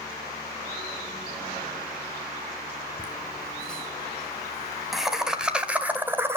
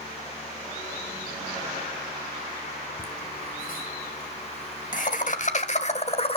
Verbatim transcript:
(no speech)